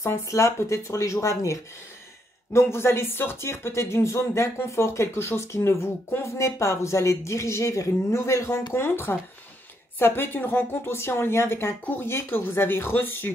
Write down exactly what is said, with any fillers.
sens-là, peut-être sur les jours à venir. Donc, vous allez sortir peut-être d'une zone d'inconfort, quelque chose qui ne vous convenait pas. Vous allez être dirigé vers une nouvelle rencontre. Ça peut être une rencontre aussi en lien avec un courrier que vous avez reçu.